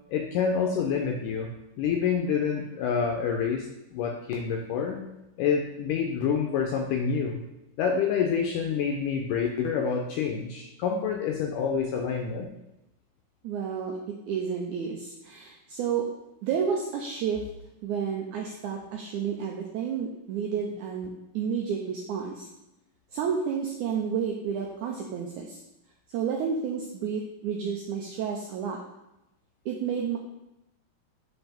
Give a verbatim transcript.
It can also limit you. Leaving didn't uh, erase what came before, it made room for something new. That realization made me braver about change. Comfort isn't always alignment. Well, it is and is. So there was a shift when I stopped assuming everything needed an immediate response. Some things can wait without consequences. So letting things breathe reduced my stress a lot. It made